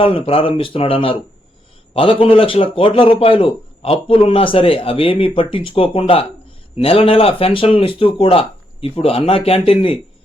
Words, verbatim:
ప్రారంభిస్తున్నాడన్నారు. పదకొండు లక్షల కోట్ల రూపాయలు అప్పులున్నా సరే అవేమీ పట్టించుకోకుండా నెల నెల పెన్షన్లు ఇస్తూ కూడా ఇప్పుడు అన్నా క్యాంటీన్ని